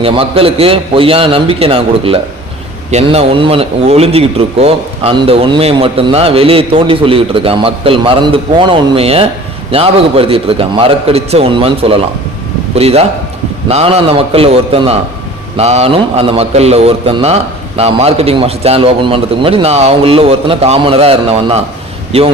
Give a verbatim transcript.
இங்கே மக்களுக்கு பொய்யான நம்பிக்கை நான் கொடுக்கல. என்ன உண்மை ஒளிஞ்சிக்கிட்டு இருக்கோ அந்த உண்மையை மட்டும்தான் வெளியே தோண்டி சொல்லிக்கிட்டு இருக்கான். மக்கள் மறந்து போன உண்மையை ஞாபகப்படுத்திகிட்டு இருக்கான். மறக்கடிச்ச உண்மைன்னு சொல்லலாம். புரியுதா? நானும் அந்த மக்களில் ஒருத்தன் தான் நானும் அந்த மக்களில் ஒருத்தன் தான் நான் மார்க்கெட்டிங் மாஸ்டர் சேனல் ஓப்பன் பண்ணுறதுக்கு முன்னாடி நான் அவங்களில் ஒருத்தனை காமனராக இருந்தவன் தான்.